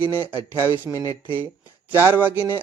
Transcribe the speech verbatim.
અઠ્યાવીસ મિનિટથી ચાર વાગીને